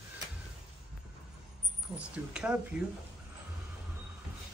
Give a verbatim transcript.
Let's do a cab view.